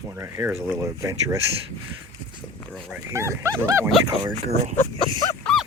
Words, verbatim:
One right here is a little adventurous. So the girl right here is a little orange colored girl. Yes.